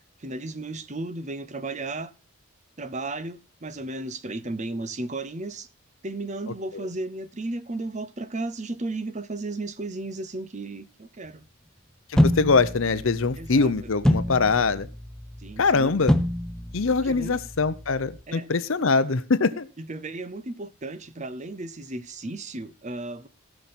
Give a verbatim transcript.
Finalizo meu estudo, venho trabalhar, trabalho mais ou menos por aí também umas cinco horinhas, terminando vou Ok. fazer a minha trilha, quando eu volto pra casa já tô livre pra fazer as minhas coisinhas, assim, que que eu quero. Que você gosta, né, às vezes ver um filme, Exato. ver alguma parada. Sim, sim. Caramba, que E é muito organização, cara, tô é. impressionado. E também é muito importante para além desse exercício, hã